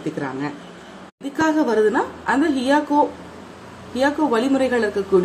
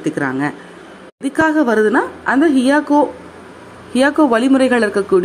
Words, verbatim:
எடுத்துக்கிறாங்க. இதுக்காக வருதுன்னா அந்த ஹியாகோ ஹியாகோ வழிமுறைகள் இருக்கக்கூடிய